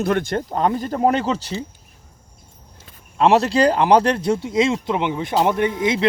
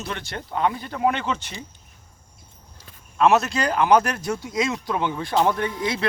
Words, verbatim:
ধরেছে। তো আমি যেটা মনে করছি আমাদেরকে আমাদের যেহেতু এই উত্তরবঙ্গে বিষয় আমাদের এই